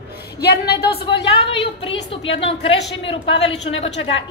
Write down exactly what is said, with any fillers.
Jer ne dozvoljavaju pristup jednom Krešimiru Paveliću, nego će ga